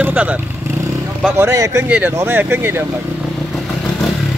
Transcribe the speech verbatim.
Bu kadar. Bak oraya yakın geliyorsun, ona yakın geliyorsun bak.